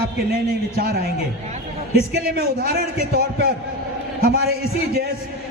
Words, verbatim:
आपके नए नए विचार आएंगे। इसके लिए मैं उदाहरण के तौर पर हमारे इसी जैस